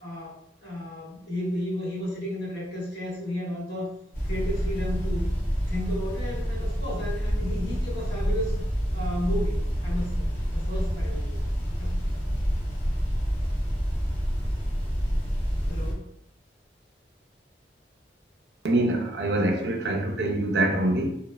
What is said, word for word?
uh, uh, he, he, wa- he was sitting in the director's chair, so he had all the creative freedom to think about it. And, and of course, and, and he, he gave a fabulous uh, movie, I must say, the first Spider-Man movie. Yeah. Hello? I mean, I was actually trying to tell you that only.